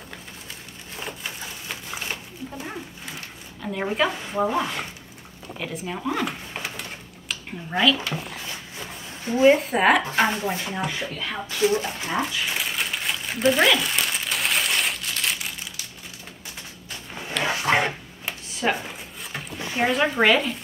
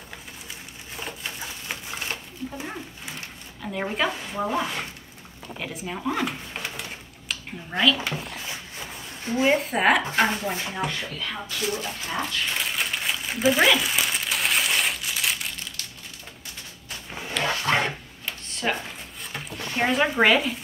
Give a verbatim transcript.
And there we go, voila. It is now on. All right. With that, I'm going to now show you how to attach the grid. So, here's our grid.